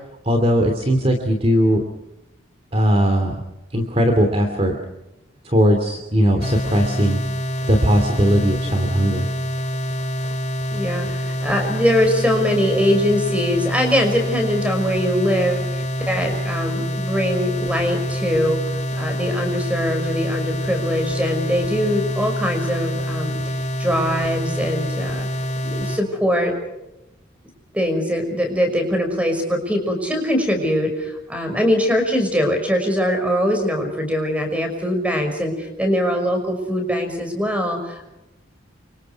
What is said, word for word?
although it seems like you do uh, incredible effort towards, you know, suppressing the possibility of child hunger. Yeah, uh, there are so many agencies, again, dependent on where you live, that um, bring light to uh, the underserved and the underprivileged, and they do all kinds of um, drives and uh, support things that, that, that they put in place for people to contribute. Um, I mean, churches do it. Churches are, are always known for doing that. They have food banks, and then there are local food banks as well.